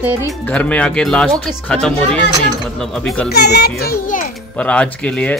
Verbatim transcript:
तेरी घर में आके लास्ट खत्म हो रही है। नहीं मतलब अभी कल भी बची है, पर आज के लिए